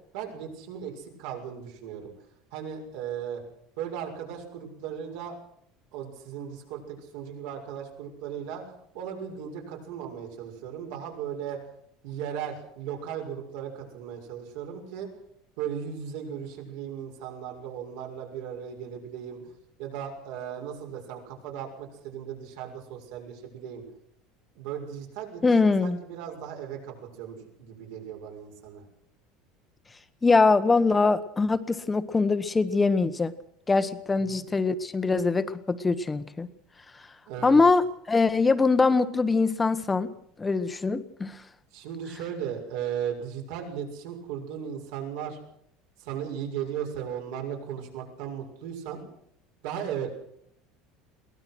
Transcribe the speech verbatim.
ben iletişimin eksik kaldığını düşünüyorum. Hani e, böyle arkadaş gruplarıyla, o sizin Discord'daki sunucu gibi arkadaş gruplarıyla olabildiğince katılmamaya çalışıyorum. Daha böyle yerel, lokal gruplara katılmaya çalışıyorum ki böyle yüz yüze görüşebileyim insanlarla, onlarla bir araya gelebileyim ya da e, nasıl desem kafa dağıtmak istediğimde dışarıda sosyalleşebileyim. Böyle dijital iletişim Hmm. sanki biraz daha eve kapatıyormuş gibi geliyor bana insana. Ya valla haklısın, o konuda bir şey diyemeyeceğim. Gerçekten dijital iletişim biraz eve kapatıyor çünkü. Evet. Ama e, ya bundan mutlu bir insansan, öyle düşün. Şimdi şöyle, e, dijital iletişim kurduğun insanlar sana iyi geliyorsa ve onlarla konuşmaktan mutluysan daha evet